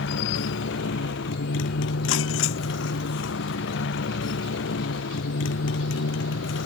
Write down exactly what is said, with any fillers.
(no speech)